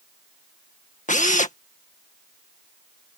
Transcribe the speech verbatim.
(no speech)